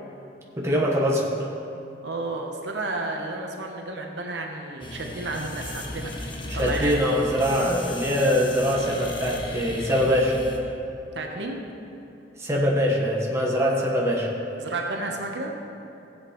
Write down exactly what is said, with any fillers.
كنت جامعة الازهر. اه اصل انا اللي انا اسمعه ان جامعة بنها يعني شادين على الناس عندنا. طبعا شادين يعني. اه زراعة اللي هي زراعة سبا بتاعت سبا باشا. بتاعت مين؟ سبا باشا، اسمها زراعة سبا باشا. زراعة بنها اسمها كده؟